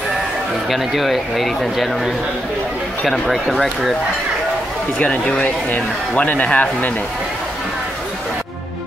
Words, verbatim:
He's gonna do it, ladies and gentlemen. He's gonna break the record. He's gonna do it in one and a half minutes.